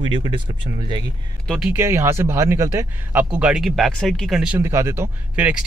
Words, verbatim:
Video के description मिल जाएगी। तो ठीक है, यहाँ से बाहर निकलते हैं, आपको गाड़ी की बैक साइड की कंडीशन दिखा देता हूँ, फिर